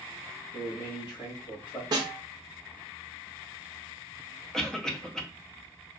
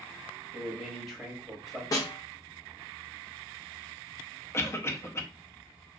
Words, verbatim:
the remaining tranquil clutching.